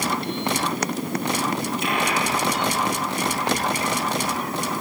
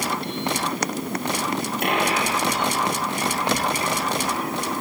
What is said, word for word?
(no speech)